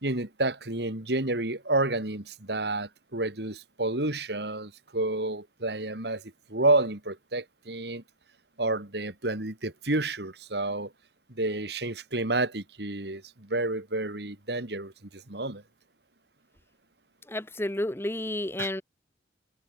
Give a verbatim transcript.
you know, tackling engineering organisms that reduce pollution could play a massive role in protecting or the planet future. So the change climatic is very, very dangerous in this moment. Absolutely. And